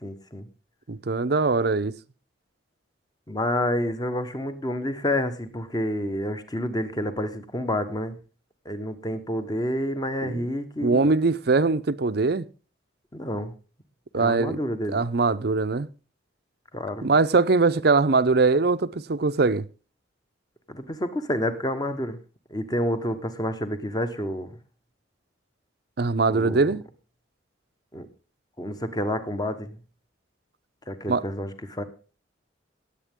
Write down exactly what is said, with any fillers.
Sim, sim. Então é da hora isso. Mas eu gosto muito do Homem de Ferro, assim, porque é o estilo dele, que ele é parecido com o Batman, né? Ele não tem poder, mas é rico O e... Homem de Ferro não tem poder? Não. É a Ah, ele, armadura a dele, armadura, né? claro. Mas só quem veste aquela armadura é ele ou outra pessoa consegue? Outra pessoa consegue, né? Porque é uma armadura. E tem um outro personagem também que veste o... A armadura dele? o, o não sei o que lá, combate. Que é aquele Ma- personagem que faz.